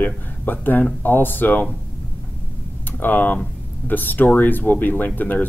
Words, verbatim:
But then also um, the stories will be linked in there as